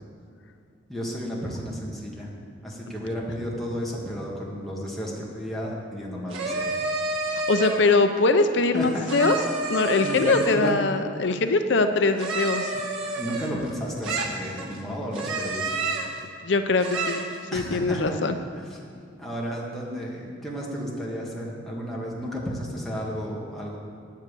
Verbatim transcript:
Yo soy una persona sencilla, así que hubiera pedido todo eso, pero con los deseos que pedía, pidiendo más deseos. O sea, pero ¿puedes pedir más deseos? No, el genio te da, el genio te da tres deseos. Nunca lo pensaste, así que no, los pedís. Yo creo que sí, sí, tienes razón. Ahora, ¿dónde, ¿qué más te gustaría hacer alguna vez? ¿Nunca pensaste hacer algo, algo